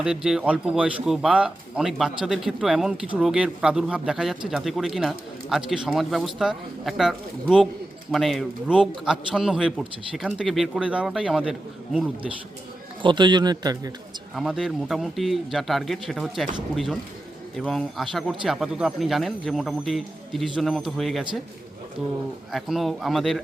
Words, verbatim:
তাদের যে অল্প বয়স্ক বা অনেক বাচ্চাদের ক্ষেত্রে এমন কিছু রোগের প্রাদুর্ভাব দেখা যাচ্ছে যাতে করে কিনা আজকে সমাজ ব্যবস্থা একটা রোগ মানে রোগ আচ্ছন্ন হয়ে পড়ছে, সেখান থেকে বের করে দেওয়াটাই আমাদের মূল উদ্দেশ্য। কতজনের টার্গেট হচ্ছে? আমাদের মোটামুটি যা টার্গেট সেটা হচ্ছে একশো কুড়ি জন, এবং আশা করছি আপাতত আপনি জানেন যে মোটামুটি তিরিশ জনের মতো হয়ে গেছে। তো এখনও আমাদের